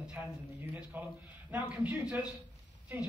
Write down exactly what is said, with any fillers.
tens in the units column. Now computers,